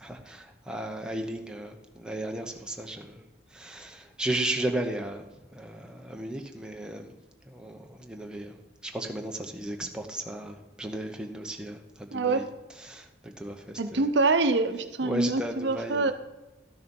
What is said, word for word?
à, à Ealing euh, l'année dernière, c'est pour ça. Je, je, je suis jamais allé à, à- à Munich, mais euh, on- il y en avait. Je pense que maintenant, ça, ils exportent ça. J'en avais fait une aussi à, à Ah Dubaï, ouais? À l'Oktoberfest. et- Dubaï, putain, Ouais, les j'étais à Dubaï. Oktoberfest.